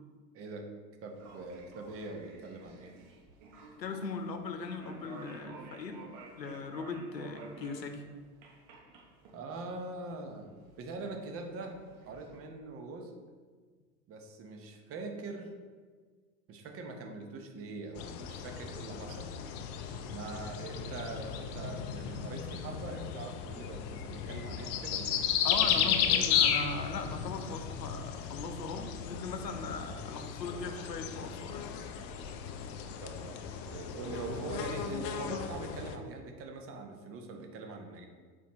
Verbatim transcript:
ايه ده كتاب كتاب ايه بيتكلم عن ايه؟ كتاب اسمه الأب الغني والأب الفقير لروبرت كيوساكي. اه بيتهيألي انا الكتاب ده قريت منه جزء بس مش فاكر مش فاكر ما كملتوش ليه او مش فاكر ايه اللي حصل. ما انت انت قريت في حبه انت تعرف بيتكلم عن ايه كده؟ اه انا ممكن انا لا بعتبر خلاص خلصته اهو، ممكن مثلا احط له كده شويه نقط. هو بيتكلم عن ايه؟ بيتكلم مثلا عن الفلوس ولا بيتكلم عن النجاح؟